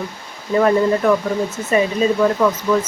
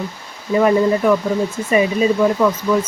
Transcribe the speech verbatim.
പിന്നെ വണ്ണിൻ്റെ ടോപ്പറും വെച്ച് സൈഡിൽ ഇതുപോലെ പോക്സ് ബോൾസ്